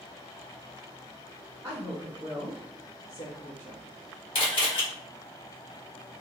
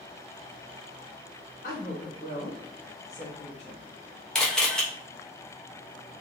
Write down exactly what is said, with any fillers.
"I hope it will," said Rachel.